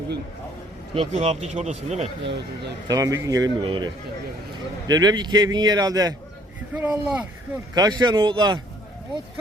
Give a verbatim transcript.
Bugün... Yok yok hafta içi oradasın değil mi? Evet oradayım. Tamam bir gün gelemiyor oraya. Evet, evet. Devlet keyfin iyi herhalde. Şükür Allah şükür. Kaç tane oğutla?